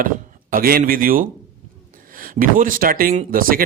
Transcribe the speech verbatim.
again with you. Before starting the second